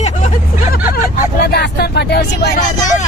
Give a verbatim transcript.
आपलं दास्तान फाट्यावर शिकवायला